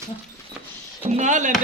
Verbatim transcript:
ਨਾ ਲੈਂਦੇ